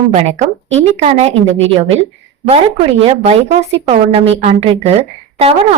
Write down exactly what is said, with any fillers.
வணக்கம். இன்னைக்கான இந்த வீடியோவில் வரக்கூடிய வைகாசி பௌர்ணமி அன்றைக்கு தவறாம